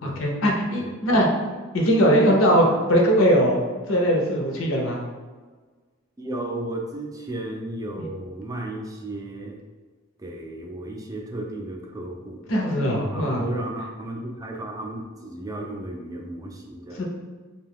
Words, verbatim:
OK，哎，一那已经有人用到 Blackwell 这类的伺服器了吗？有，我之前嗯，有卖一些给我一些特定的客户，这样子哦，然后哇，让他们去开发他们自己要用的语言模型，这是样。